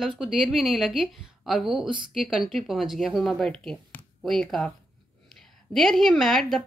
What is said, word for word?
मतलब उसको देर भी नहीं लगी और वो उसके कंट्री पहुंच गया हुमा बर्ड के, वो एक आप। There he met the